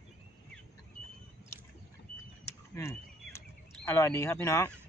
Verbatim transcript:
อืมอร่อยดีครับพี่น้อง